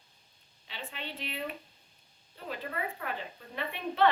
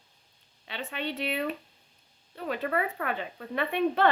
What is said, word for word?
That is how you do the Winter Birds Project with nothing but